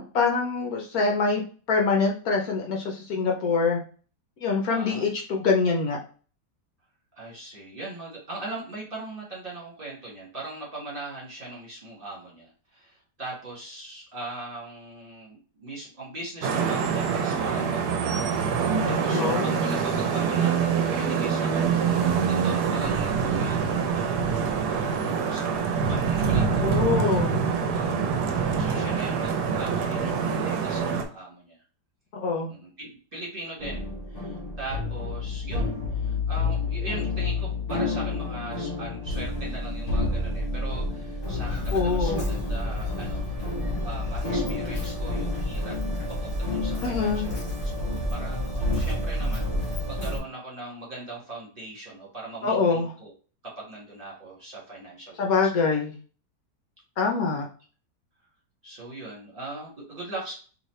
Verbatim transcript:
Parang semi-permanent resident na siya sa Singapore. 'Yun from the Ah. age to ganyan nga. I see. 'Yan mag ang alam may parang natandaan akong kuwento niyan, parang napamanahan siya nung mismong amo niya. Tapos ang mis ang business ng amo niya is palengke. Tapos yung ang pinapagawa niya binibigay sa kanya, ito parang tuyo, na sa parang walang laman. Oh. So siya na yung nag-amo niya yung binenta sa amo niya. Oo. Mm, pi Pilipino din. Tapos 'yun, ang yu 'yun tingin ko para sa'kin mga s ano suwerte na lang yung mga gano'n, eh. Pero sa'kin talaga mas Oo. maganda ano, ah, ma-experience ko yung hirap papunta dun sa Mm. financial goals ko para siyempre naman magkaroon ako ng magandang foundation o para ma-maintain Oo. ko kapag nandun na ako sa financial goals ko. Sabagay. Tama. So 'yun, ah, go good luck